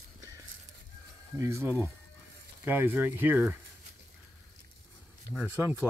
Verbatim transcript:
These little guys right here are sunflowers.